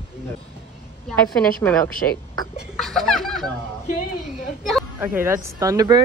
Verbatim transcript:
I finished my milkshake. Okay, that's Thunderbird.